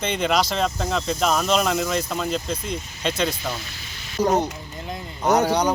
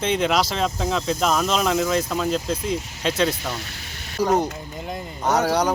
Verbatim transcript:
ఇది రాష్ట్ర వ్యాప్తంగా పెద్ద ఆందోళన నిర్వహిస్తామని చెప్పేసి హెచ్చరిస్తా ఉన్నాం.